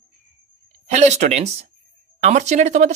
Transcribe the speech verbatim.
hello students, আমার চ্যানেলে তোমাদের